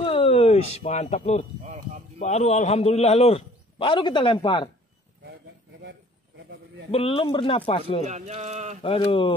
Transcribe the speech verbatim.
Wush, mantap lur. Baru alhamdulillah lur. Baru kita lempar. Belum bernapas lur. Aduh.